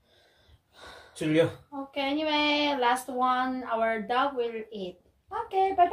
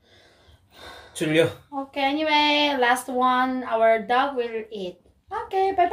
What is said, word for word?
Okay, anyway, last one our dog will eat. Okay, bye bye.